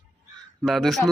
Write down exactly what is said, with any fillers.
Nah, this